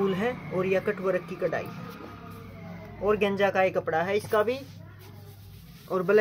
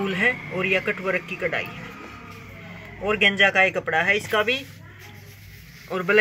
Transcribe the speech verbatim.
फूल है और यह कटवर्क की कढ़ाई है और गेंजा का एक कपड़ा है इसका भी और